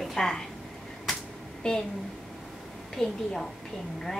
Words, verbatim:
ค่ะเป็นเพลงเดี่ยวเพลงแร